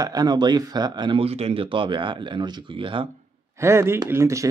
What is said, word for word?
انا ضيفها، انا موجود عندي طابعه الانرجيك وياها، هذه اللي انت شايفها